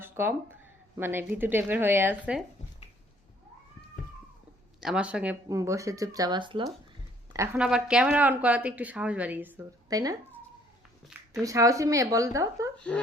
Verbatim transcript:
কম, মানে ভীতু টাইপের হয়ে আছে। আমার সঙ্গে বসে চুপচাপ আসলো। এখন আবার ক্যামেরা অন করাতে একটু সাহস বাড়িয়েছো, তাই না? তুমি সাহসী মেয়ে, বল দাও তো।